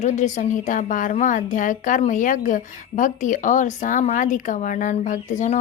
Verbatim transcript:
रुद्र संहिता बारहवां अध्याय कर्म, यज्ञ, भक्ति और समाधि का वर्णन। भक्तजनों